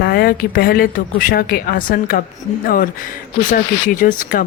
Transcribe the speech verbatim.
बताया कि पहले तो कुशा के आसन का और कुशा की चीज़ों का